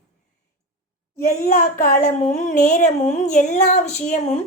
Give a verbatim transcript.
எல்லா காலமும் நேரமும் எல்லா விஷயமும்